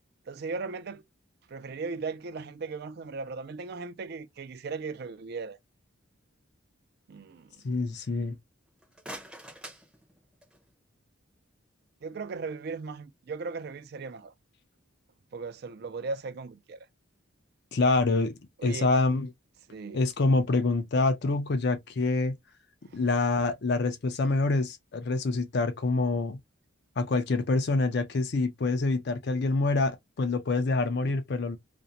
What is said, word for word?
Entonces yo realmente preferiría evitar que la gente que conozco se muriera, pero también tengo gente que, que quisiera que reviviera. Mm, Sí, sí. yo creo que revivir es más, yo creo que revivir sería mejor, porque se lo podría hacer con cualquiera. Claro, Oye, esa sí, es como pregunta a truco, ya que la, la respuesta mejor es resucitar como a cualquier persona, ya que si puedes evitar que alguien muera, pues lo puedes dejar morir, pero